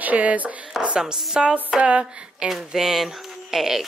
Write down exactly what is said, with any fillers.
some salsa, and then eggs.